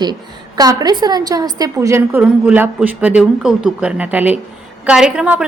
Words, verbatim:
काकडे सरांच्या हस्ते पूजन करून गुलाब पुष्प देऊन कौतुक करण्यात आले। कार्यक्रमाप्रसंगी